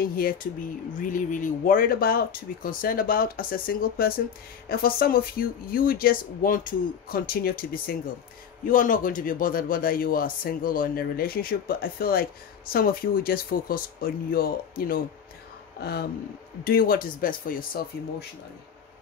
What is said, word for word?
here to be really really worried about, to be concerned about as a single person. And for some of you, you just want to continue to be single. You are not going to be bothered whether you are single or in a relationship, but I feel like some of you will just focus on your, you know, um, doing what is best for yourself emotionally.